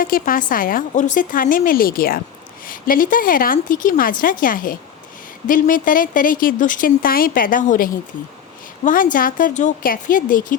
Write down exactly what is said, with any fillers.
के पास आया और उसे थाने में ले गया। ललिता हैरान थी कि माजरा क्या है। दिल में तरह तरह की दुश्चिंताएं पैदा हो रही थीं। वहाँ जाकर जो कैफियत देखी